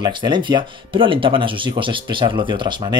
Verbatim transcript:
la excelencia, pero alentaban a sus hijos a expresarlo de otras maneras.